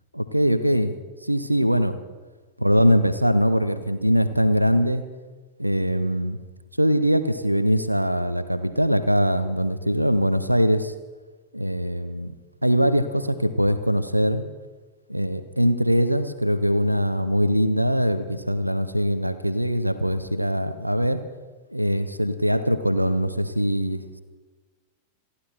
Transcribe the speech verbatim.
Ok, ok, sí, sí, bueno, por dónde empezar, ¿no? Porque Argentina es tan grande. Eh, yo diría que si venís a la capital, acá donde estoy yo, en Buenos Aires, eh, hay varias cosas que podés conocer. Eh, entre ellas, creo que una muy linda, eh, quizás la noche en la que llegues la puedes ir a, a ver, es el Teatro Colón. No sé si